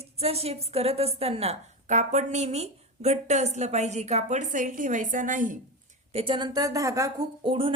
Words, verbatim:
चा शेप्स करत असताना कापड नेहमी घट्ट असलं पाहिजे, कापड सैल ठेवायचा नाही. त्याच्यानंतर धागा खूप ओढू